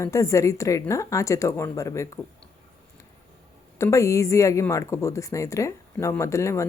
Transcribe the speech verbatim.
ಅಂತ ಝರಿ ಥ್ರೆಡ್ನ ಆಚೆ ತೊಗೊಂಡು ಬರಬೇಕು. ತುಂಬ ಈಸಿಯಾಗಿ ಮಾಡ್ಕೋಬೋದು ಸ್ನೇಹಿತರೆ. ನಾವು ಮೊದಲನೇ ಒಂದು